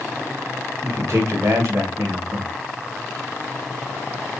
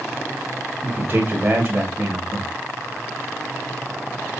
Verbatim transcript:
You can take your badge back now.